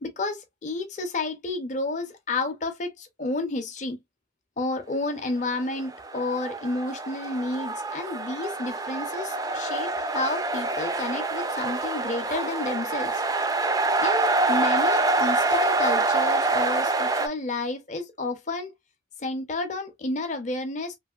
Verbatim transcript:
because each society grows out of its own history or own environment or emotional needs, and these differences shape how people connect with something greater than themselves. In many Eastern cultures, or spiritual life is often centered on inner awareness